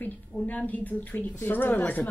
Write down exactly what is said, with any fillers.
On Nine Hebrew twenty-first.